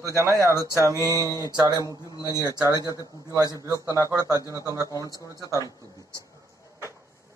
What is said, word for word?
তো জানাই আর হচ্ছে আমি চারে মুঠি চারে যাতে পুঁটি মাছে বিরক্ত না করে তার জন্য তোমরা কমেন্টস করেছো, তার উত্তর দিচ্ছি।